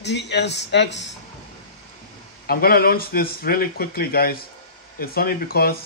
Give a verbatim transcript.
D S X. I'm gonna launch this really quickly, guys. It's only because